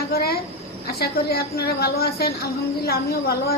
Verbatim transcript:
আশা করি আপনারা ভালো আছেন। আলহামদুলিল্লাহ আমিও ভালো আছি।